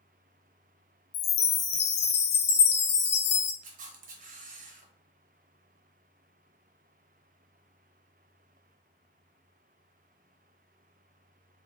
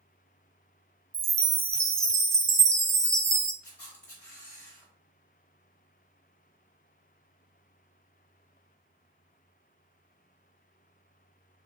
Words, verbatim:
(no speech)